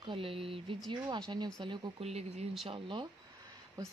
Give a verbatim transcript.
للفيديو عشان يوصل لكم كل جديد ان شاء الله.